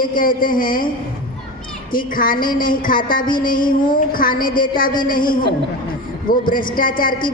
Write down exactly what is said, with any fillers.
ये कहते हैं कि खाने नहीं खाता भी नहीं हूँ, खाने देता भी नहीं हूँ, वो भ्रष्टाचार की